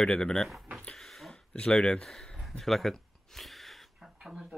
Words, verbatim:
Loading in a minute. It's loading. I feel like a